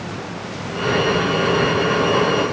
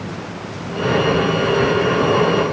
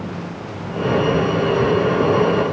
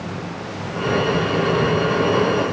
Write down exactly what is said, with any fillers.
(no speech)